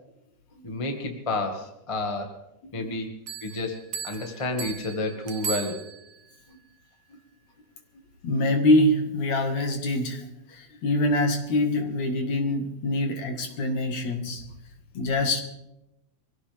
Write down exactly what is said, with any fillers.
you make it pass, or maybe we just understand each other too well. Maybe we always did. Even as kid, we didn't need explanations. Just